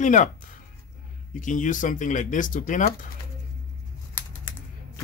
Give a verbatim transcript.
Clean up. You can use something like this to clean up.